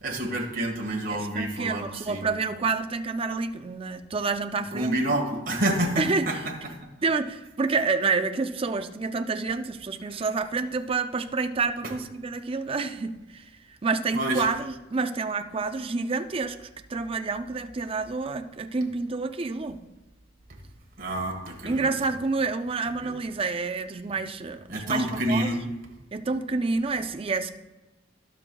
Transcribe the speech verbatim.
É super quente, também já é ouvi super quente. falar Uma que pessoa para sim. ver o quadro tem que andar ali, né, toda a gente à Com um frente. binóculo. Temos- Porque eh, não é, que as pessoas, tinha tanta gente, as pessoas tinham pessoas à frente deu para, para espreitar para conseguir ver aquilo. Mas tem Pois, quadros, mas tem lá quadros gigantescos, que trabalhão que deve ter dado a, a quem pintou aquilo. ah, acredito. Engraçado como eu- uma- a Mona Lisa é dos mais, eh, É dos mais tão famosos, pequenino. é tão pequenino é, e é